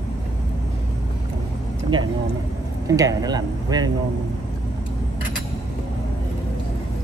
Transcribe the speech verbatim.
Trứng gà ngon đó. Trứng gà nó làm very ngon.